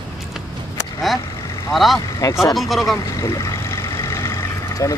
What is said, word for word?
हैं? आ रहा? करो तुम करो काम। चलो